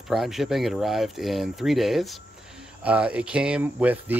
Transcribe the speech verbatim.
Prime shipping. It arrived in three days. Uh, it came with the